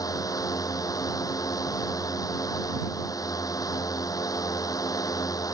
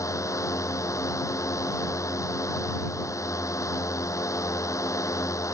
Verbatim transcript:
(no speech)